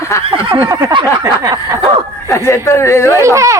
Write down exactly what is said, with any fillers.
Ito,